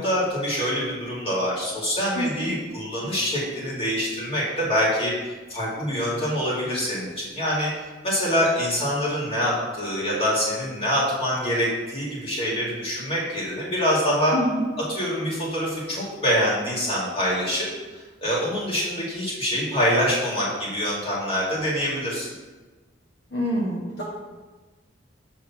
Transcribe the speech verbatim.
Burada tabii şöyle bir durum da var. Sosyal Hı hı. medyayı kullanış şeklini değiştirmek de belki farklı bir yöntem olabilir senin için. Yani, mesela insanların ne yaptığı ya da senin ne yapman gerektiği gibi şeyleri düşünmek yerine biraz Hı daha, hı. atıyorum, bir fotoğrafı çok beğendiysen paylaşıp, eee, onun dışındaki hiçbir şeyi paylaşmamak gibi yöntemler de deneyebilirsin. Hımm.